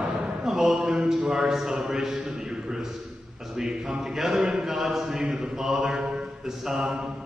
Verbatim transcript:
And welcome to our celebration of the Eucharist, as we come together in God's name of the Father, the Son,